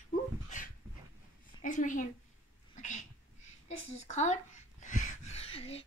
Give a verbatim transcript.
Ooh. That's my hand. Okay. This is called